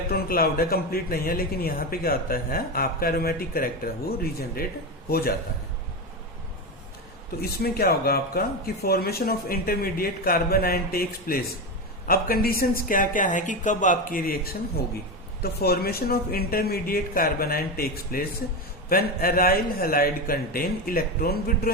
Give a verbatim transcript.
Electron cloud है, complete नहीं है, लेकिन यहाँ पे क्या आता है आपका एरोमेटिक कैरेक्टर है वो रीजनरेट हो जाता है। तो इसमें क्या होगा आपका कि formation of intermediate carbon ion takes place. अब कंडीशंस क्या क्या है कि कब आपकी रिएक्शन होगी। तो formation of intermediate carbon ion takes place when aryl halide contain electron withdraw